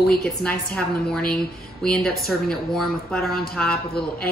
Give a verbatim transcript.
week. It's nice to have in the morning. We end up serving it warm with butter on top, with a little egg.